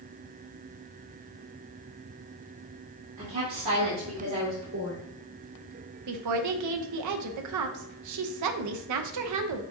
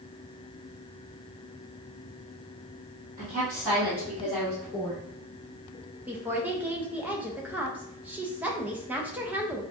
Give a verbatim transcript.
I kept silent because I was poor. Before they gained the edge of the copse, she suddenly snatched her handle